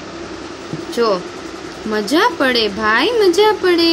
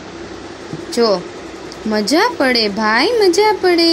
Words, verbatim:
જો મજા પડે ભાઈ, મજા પડે.